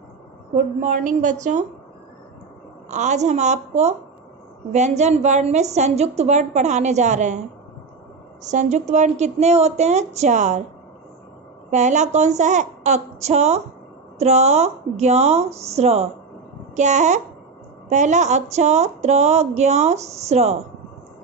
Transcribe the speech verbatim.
Good morning बच्चों। आज हम आपको व्यंजन वर्ण में संयुक्त वर्ण पढ़ाने जा रहे हैं। संयुक्त वर्ण कितने होते हैं? चार। पहला कौन सा है? अक्ष, त्र, ज्ञ, स्र। क्या है? पहला अक्ष, त्र, ज्ञ, स्र।